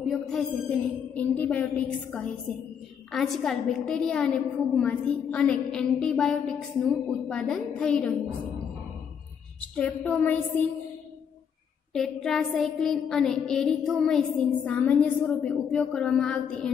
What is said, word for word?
उपयोग थाय छे तेने एंटीबायोटिक्स कहे छे। आजकल बेक्टेरिया अने फूगमांथी अनेक एंटीबायोटिक्सनुं उत्पादन थई रह्युं छे। स्ट्रेप्टोमाइसिन, टेट्रासाइक्लिन अने एरिथोमाइसिन सामान्य स्वरूपे उपयोग करवामां आवती